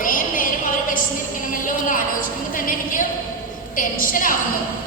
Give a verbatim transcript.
നേരം അവർ വിഷമിരിക്കണമല്ലോ എന്ന് ആലോചിക്കുമ്പോൾ തന്നെ എനിക്ക് ടെൻഷൻ ആവുന്നു.